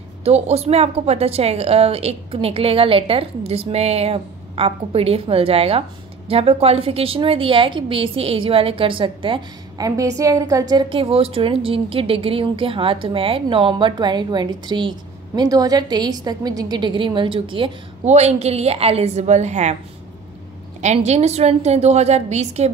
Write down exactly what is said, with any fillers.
तो उसमें आपको पता चलेगा, एक निकलेगा लेटर जिसमें आपको पीडीएफ मिल जाएगा, जहाँ पे क्वालिफिकेशन में दिया है कि बीएससी एजी वाले कर सकते हैं एंड बीएससी एग्रीकल्चर के वो स्टूडेंट जिनकी डिग्री उनके हाथ में है नवंबर ट्वेंटी ट्वेंटी थ्री में दो हज़ार तेईस तक में जिनकी डिग्री मिल चुकी है वो इनके लिए एलिजिबल हैं। एंड जिन स्टूडेंट ने दो हज़ार बीस के